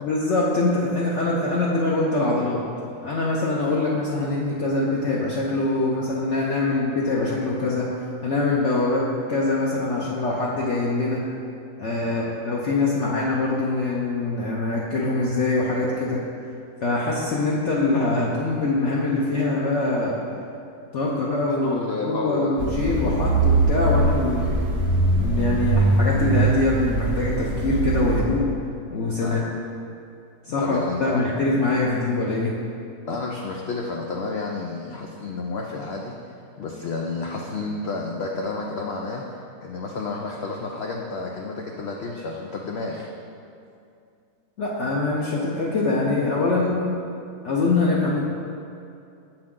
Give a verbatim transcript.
بالضبط أنت أنا أنا أنا الدماغ وأنت العضلات، أنا مثلًا أقول لك مثلًا هندّي كذا البيت هيبقى شكله مثلًا ن نعمل البيت هيبقى شكله كذا، هنعمل بوابات كذا مثلًا عشان لو حد جاي لنا، آآ لو في ناس معانا برضه ن نأكّلهم إزاي وحاجات كده، فحاسس إن أنت اللي هتقوم بالمهام اللي فيها بقى طاقة بقى حلو وقوة الموضوع. وشيل وحَط وبتاع، وأنا ال يعني الحاجات الهادية اللي محتاجة تفكير كده وهدوء وسلام. صح والّا أنت أنا مختلف معايا في دي والّا إيه؟ أنا مش مختلف، أنا تمام يعني حاسس إني موافق عادي، بس يعني حاسس إن أنت ده كلامك ده معناه إن مثلًا لو إحنا اختلفنا في حاجة أنت كلمتك أنت اللي هتمشي عشان أنت الدماغ. لأ، ما مش هتبقى كده، يعني أولًا أظن هنبقى